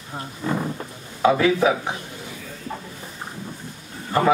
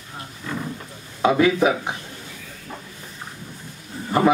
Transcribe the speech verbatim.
अभी तक